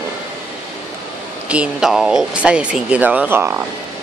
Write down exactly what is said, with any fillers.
見到西翼線見到一個